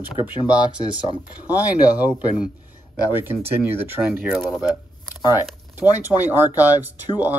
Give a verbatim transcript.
subscription boxes. So I'm kind of hoping that we continue the trend here a little bit. All right, twenty twenty archives, two